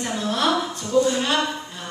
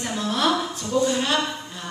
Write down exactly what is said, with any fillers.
様はそこから